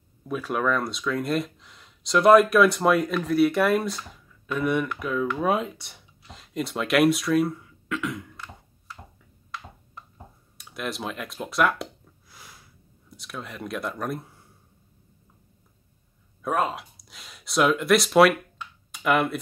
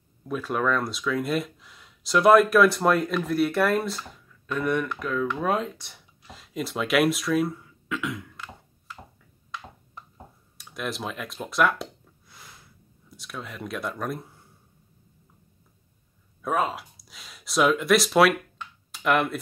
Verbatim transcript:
whittle around the screen here. So if I go into my NVIDIA games and then go right into my game stream, there's my Xbox app. Let's go ahead and get that running. Hurrah! So at this point, um, if